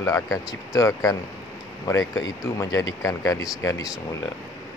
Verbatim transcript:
Allah akan ciptakan mereka itu menjadikan gadis-gadis semula.